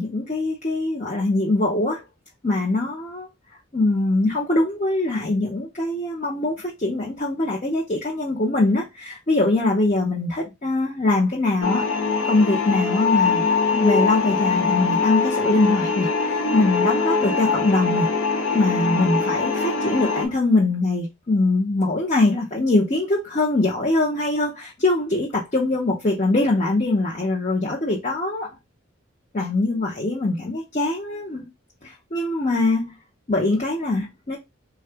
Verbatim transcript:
Những cái cái, gọi là, nhiệm vụ á, mà nó, ừm, hông có đúng với lại những cái mong muốn phát triển bản thân với lại cái giá trị cá nhân của mình á. Ví dụ như là bây giờ mình thích, ơ, làm cái nào á, công việc nào á mà về lâu về dài thì mình tăng cái sự linh hoạt nè, mình đóng góp được cho cộng đồng nè, mà mình phải phát triển được bản thân mình ngày ừm, mỗi ngày là phải nhiều kiến thức hơn, giỏi hơn, hay hơn, chứ hông chỉ tập trung vô một việc làm đi làm lại, làm đi làm lại rồi rồi giỏi cái việc đó. Làm như vậy á mình cảm giác chán lắm. Nhưng mà bị cái là nó